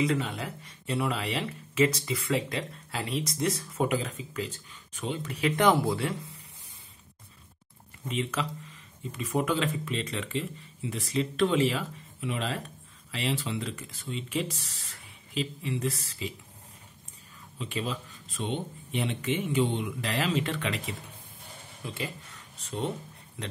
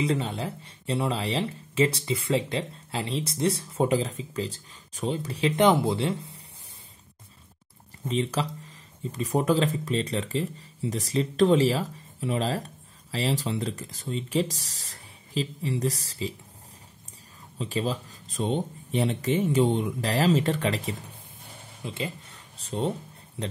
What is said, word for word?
ஃபீல்டுனால என்னோட iron gets deflected and hits this photographic page. So இப்படி hit ஆகும்போது இப்படி இருக்கா, இப்படி ஃபோட்டோகிராஃபிக் பிளேட்டில் இருக்குது, இந்த ஸ்லிட்டு வழியாக என்னோட அயன்ஸ் வந்திருக்கு. So it gets hit in this way. ஓகேவா? ஸோ எனக்கு இங்கே ஒரு டயாமீட்டர் கிடைக்கிது. Okay, so